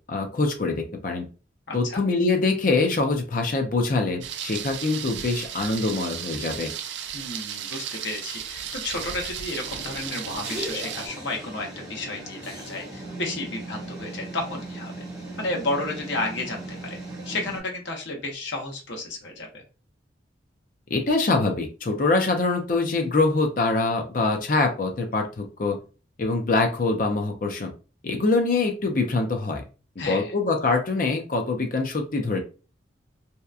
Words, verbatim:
আ খোঁজ করে দেখতে পারেন। তথ্য আচ্ছা। মিলিয়ে দেখে সহজ ভাষায় বোঝালে শেখা কিন্তু বেশ আনন্দময় হয়ে যাবে। হুম, বুঝতে পেরেছি। তো ছোটরা যদি এরকম ধরনের মহাবিশ্ব শেখার সময় কোনো একটা বিষয় নিয়ে দেখা যায় বেশি বিভ্রান্ত হয়ে যায়, তখন কি হবে? মানে বড়রা যদি আগে জানতে পারে, শেখানোটা কিন্তু আসলে বেশ সহজ প্রসেস হয়ে যাবে। এটা স্বাভাবিক। ছোটরা সাধারণত ওই যে গ্রহ, তারা বা ছায়াপথের পার্থক্য এবং ব্ল্যাক হোল বা মহাকর্ষ এগুলো নিয়ে একটু বিভ্রান্ত হয়। হ্যাঁ। গল্প বা কার্টুনে কল্পবিজ্ঞান সত্যি ধরে